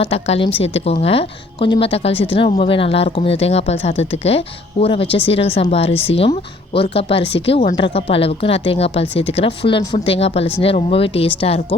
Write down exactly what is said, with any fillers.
தக்காளியும் சேர்த்துக்கோங்க. கொஞ்சமாக தக்காளி சேர்த்துனா ரொம்பவே நல்லாயிருக்கும் இந்த தேங்காய் பால் சாதத்துக்கு. ஊற வச்ச சீரக சம்பா அரிசியும் ஒரு கப் அரிசிக்கு ஒன்றரை கப் அளவுக்கு நான் தேங்காய் பால் சேர்த்துக்கிறேன். ஃபுல் அண்ட் ஃபுல் தேங்காய் பால் செஞ்சால் ரொம்பவே டேஸ்ட்டாக இருக்கும்.